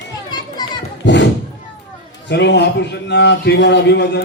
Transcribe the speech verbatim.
सर्व महापुरुषांना त्रिवार अभिवादन.